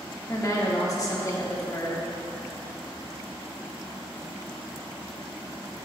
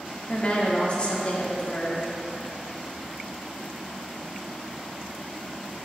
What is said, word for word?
No matter loss is something that we've heard.